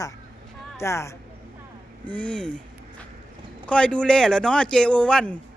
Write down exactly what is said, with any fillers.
จ้านี่คอยดูแลแล้วเนาะ เจ โอ วัน